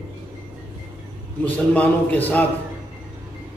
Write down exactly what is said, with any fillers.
मुसलमानों के साथ